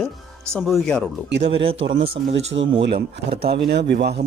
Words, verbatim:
സംഭവിക്കാറുള്ളൂ. ഇതുവരെ തുറന്ന് സമ്മതിച്ചതുമൂലം ഭർത്താവിന് വിവാഹം